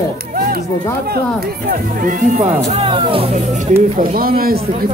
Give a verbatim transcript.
Izlogatka, ekipa številka dvanajst, ekipa